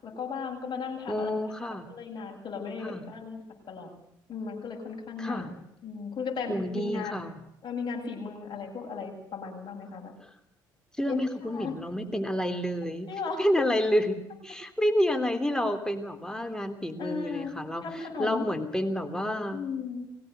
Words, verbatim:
แล้วก็บ้างก็มานั่งอ๋อทำอะไรค่ะก็เลยนานคือเราไม่ได้อยู่ค่ะบ้านตลอดอืมมันก็เลยค่อนข้างค่ะนานอืมคุณกระแตมีโอ้ยดีมีงานค่ะเออมีงานฝีมืออะไรพวกอะไรประมาณนี้บ้างไหมคะแบบเชื่อไหมเพ้นท์คะคุณบิ่มเราไม่เป็นอะไรเลยไม่เหรอไม่เป็นอะไรเลยไม่มีอะไรที่เราเป็นแบบว่างานฝีเออมือเลยค่ะเราทำขนมเราเหมือนเป็นแบบว่า อืม